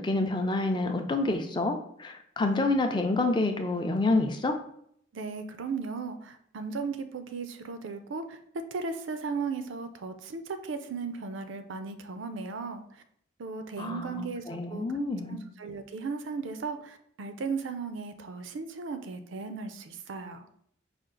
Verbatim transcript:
느끼는 변화에는 어떤 게 있어? 감정이나 대인관계에도 영향이 있어? 네, 그럼요. 감정 기복이 줄어들고 스트레스 상황에서 더 침착해지는 변화를 많이 경험해요. 또 아, 그래. 대인관계에서도 감정 조절력이 향상돼서 갈등 상황에 더 신중하게 대응할 수 있어요.